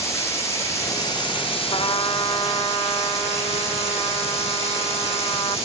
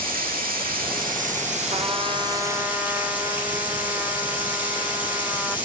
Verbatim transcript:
(no speech)